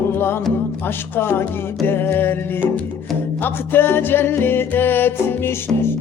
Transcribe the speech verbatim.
Ulan aşka gidelim, ak tecelli etmiş